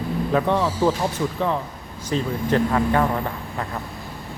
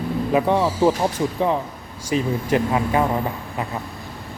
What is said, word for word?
แล้วก็ตัวท็อปสุดก็ สี่หมื่นเจ็ดพันเก้าร้อย บาทนะครับ